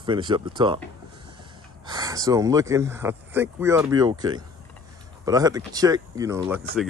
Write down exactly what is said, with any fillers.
finish up the top. So I'm looking, I think we ought to be okay. But I had to check, you know, like I said,